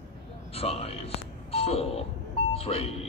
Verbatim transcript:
Five, four, three,